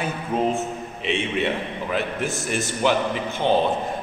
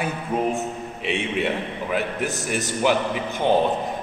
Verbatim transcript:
high growth area. All right, this is what we call